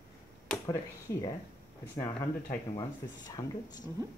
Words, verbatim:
put it here. It's now one hundred taken once. This is hundreds. Mm-hmm.